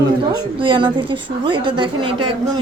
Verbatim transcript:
দুই আনা থেকে শুরু। এটা দেখেন, এটা একদম